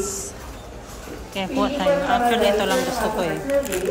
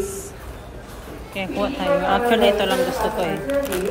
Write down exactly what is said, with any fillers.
Kaya kuha tayo. Actually, ito lang gusto ko eh.